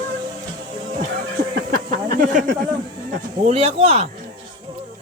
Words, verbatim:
Huli ako ah.